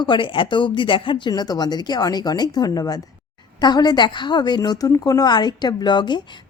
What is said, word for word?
করে এত অবধি দেখার জন্য তোমাদেরকে অনেক অনেক ধন্যবাদ। তাহলে দেখা হবে নতুন কোনো আরেকটা ব্লগে।